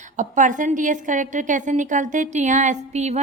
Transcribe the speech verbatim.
अब percent D S character कैसे निकालते हैं, तो यहाँ एस पी वन